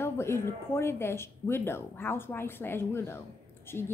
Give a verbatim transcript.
It is reported that widow, housewife slash widow, she